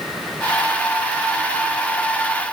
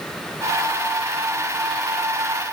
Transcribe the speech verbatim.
(no speech)